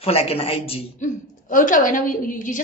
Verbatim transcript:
for like an I D. Mm. Oh, when you, you just